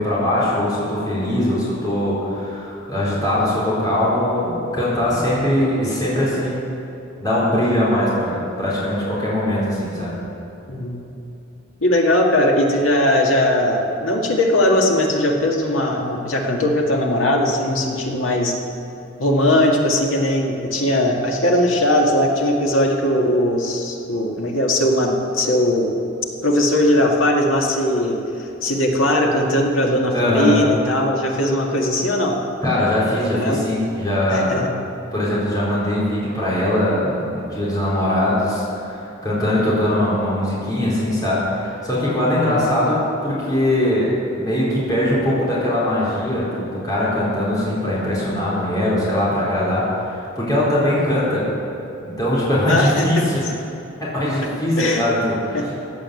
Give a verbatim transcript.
pra baixo, ou se eu tô feliz, ou se eu tô agitado, se eu tô calmo, cantar sempre, sempre assim, dá um brilho a mais pra praticamente qualquer momento, assim, sabe? Que legal, cara. E tu já, já não te declarou assim, mas tu já fez uma, já cantou pra tua namorada, assim, no sentido mais romântico, assim, que nem tinha, acho que era no Chaves lá, que tinha um episódio que os, o, como é que é, o seu, ma- seu professor Girafales lá se, se declara cantando pra Dona Florinda e Aham. tal. Já fez uma coisa assim ou não? Cara, já fiz, já fiz Não? sim. Já, por exemplo, já mandei vídeo pra ela no Dia dos Namorados, cantando e tocando uma, uma musiquinha, assim, sabe? Só que igual é engraçado porque meio que perde um pouco daquela magia do, do cara cantando assim pra impressionar a mulher, ou sei lá, pra agradar, porque ela também canta. Então, tipo, é mais difícil. É mais difícil, sabe?